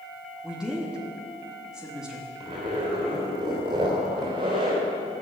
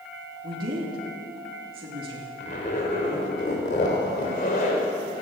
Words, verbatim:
We did, said Mister